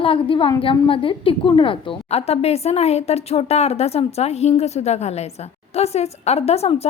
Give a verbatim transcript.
अगदी वांग्यांमध्ये टिकून राहतो. आता बेसन आहे तर छोटा अर्धा चमचा हिंग सुद्धा घालायचा. तसेच अर्धा चमचा